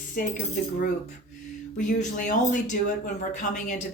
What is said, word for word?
sake of the group. We usually only do it when we're coming into